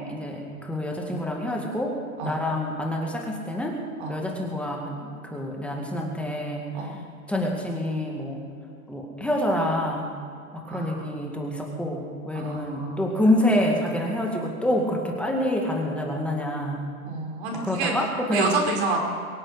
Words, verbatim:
이제 그 여자친구랑 헤어지고 어. 나랑 만나기 시작했을 때는 어. 그 여자친구가 그 내 남친한테 어. 전 여친이 뭐, 뭐 헤어져라 막 그런 얘기도 있었고 왜 너는 또 금세 자기랑 헤어지고 또 그렇게 빨리 다른 여자 만나냐. 어. 그러다가 또 그냥 여자도 이상하다.